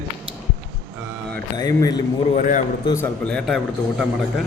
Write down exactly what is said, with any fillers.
Time ಇಲ್ಲಿ ಮೂರುವರೆ ಆಗ್ಬಿಡ್ತು, ಸ್ವಲ್ಪ ಲೇಟ್ ಆಗಿಬಿಡ್ತು ಊಟ ಮಾಡೋಕ್ಕೆ.